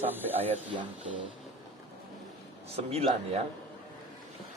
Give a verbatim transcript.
sampai ayat yang ke sembilan ya.